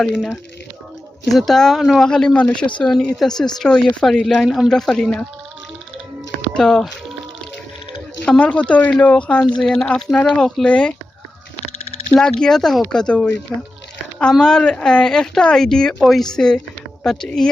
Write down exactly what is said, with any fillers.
পারি না, যেটা নোয়াখালী মানুষ আছে এটা শ্রেষ্ঠ হইয়া পারিলেন, আমরা পারি না। তো আমার কথা হইল খান যেন আপনারা হকলে লাগিয়া তা হকাতে হইবা। আমার একটা আইডি হইছে বাট